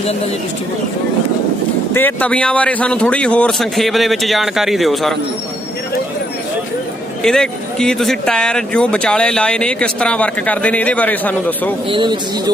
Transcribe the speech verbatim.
ਤੇ ਤਵੀਆਂ ਬਾਰੇ ਸਾਨੂੰ ਥੋੜੀ ਹੋਰ ਸੰਖੇਪ ਦੇ ਵਿੱਚ ਜਾਣਕਾਰੀ ਦਿਓ ਸਰ। ਇਹਦੇ ਕੀ ਤੁਸੀਂ ਟਾਇਰ ਜੋ ਵਿਚਾਲੇ ਲਾਏ ਨੇ ਕਿਸ ਤਰ੍ਹਾਂ ਵਰਕ ਕਰਦੇ ਨੇ, ਇਹਦੇ ਬਾਰੇ ਸਾਨੂੰ ਦੱਸੋ। ਇਹਦੇ ਵਿੱਚ ਜੀ